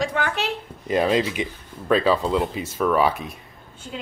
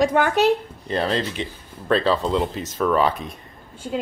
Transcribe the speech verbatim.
With Rocky? Yeah, maybe get, break off a little piece for Rocky.